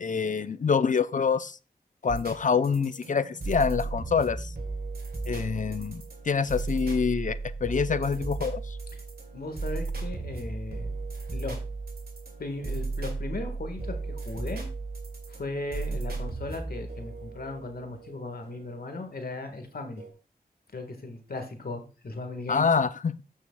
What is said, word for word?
eh, los videojuegos cuando aún ni siquiera existían las consolas. Eh, ¿Tienes así experiencia con ese tipo de juegos? Vos sabés que eh, los, los primeros jueguitos que jugué fue la consola que, que me compraron cuando éramos chicos a mí y mi hermano, era el Family. Creo que es el clásico, el Family Game. Ah.